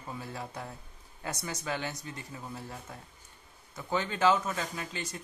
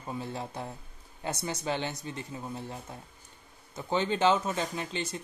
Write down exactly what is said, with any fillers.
को मिल जाता है, एसएमएस बैलेंस भी दिखने को मिल जाता है। तो कोई भी डाउट हो डेफिनेटली इसी